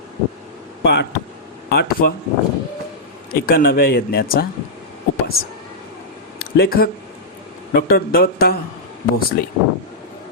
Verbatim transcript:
पाठ आठवा, एका नव्या यज्ञाचा उपास. लेखक डॉक्टर दत्ता भोसले.